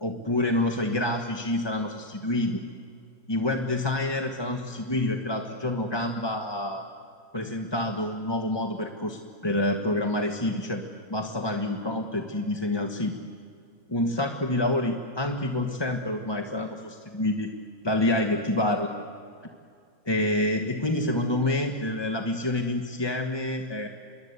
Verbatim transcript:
oppure, non lo so, i grafici saranno sostituiti, i web designer saranno sostituiti, perché l'altro giorno Canva ha presentato un nuovo modo per, per programmare siti, cioè basta fargli un prompt e ti disegna il sito. Un sacco di lavori, anche i call center ormai saranno sostituiti dall'A I che ti parla. E, e quindi secondo me la visione d'insieme è